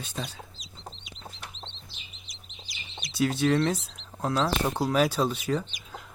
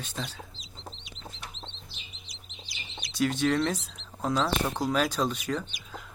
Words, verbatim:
Arkadaşlar, civcivimiz ona sokulmaya çalışıyor